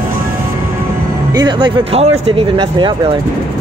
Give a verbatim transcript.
Even like the colors didn't even mess me up really.